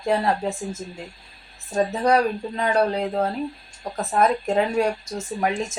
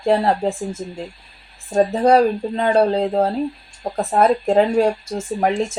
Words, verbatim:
వాక్యాన్ని అభ్యసించింది. శ్రద్ధగా వింటున్నాడో లేదో అని ఒకసారి కిరణ్ వైపు చూసి మళ్ళీ